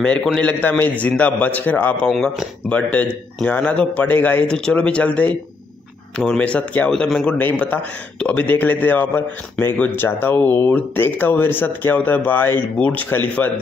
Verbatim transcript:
मेरे को नहीं लगता मैं ज़िंदा बचकर आ पाऊँगा, बट जाना तो पड़ेगा ही। तो चलो भी चलते ही, और मेरे साथ क्या होता है मेरे को नहीं पता, तो अभी देख लेते हैं वहाँ पर। मेरे को जाता हूँ और देखता हूँ मेरे साथ क्या होता है। भाई बुर्ज खलीफा